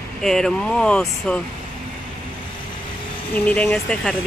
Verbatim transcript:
Hermoso. Y miren este jardín.